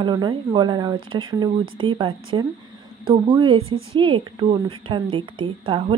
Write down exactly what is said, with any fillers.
ভালো নয়, গলার আওয়াজটা শুনে বুঝতেই পারছেন। তবুও এসেছি একটু অনুষ্ঠান দেখতে, তাহলে